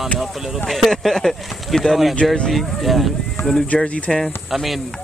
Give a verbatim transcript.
Up a little bit. Get that New Jersey, I mean? Yeah. The New Jersey tan. I mean.